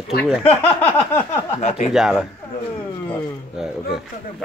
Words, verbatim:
Thú nha. Thú già rồi. Rồi ok.